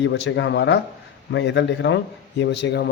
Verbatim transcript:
ये बचेगा हमारा, मैं इधर लिख रहा हूँ, ये बचेगा हमारा